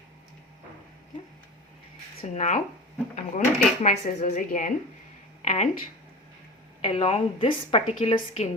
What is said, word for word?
Okay. So now I'm going to take my scissors again, and along this particular skin